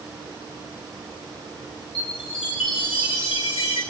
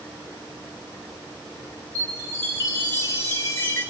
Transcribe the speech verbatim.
(no speech)